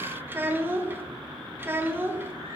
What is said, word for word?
Kamu, kamu